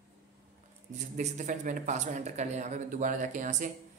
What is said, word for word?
देख सकते फ्रेंड्स मैंने पासवर्ड एंटर कर लिया। यहाँ पे मैं दोबारा जाके यहाँ से